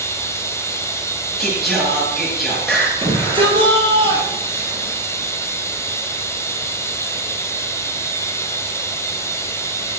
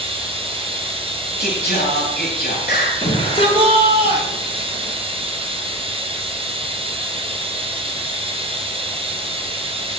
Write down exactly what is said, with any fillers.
Good job, good job. Come on!